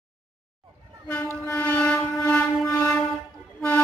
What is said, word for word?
(no speech)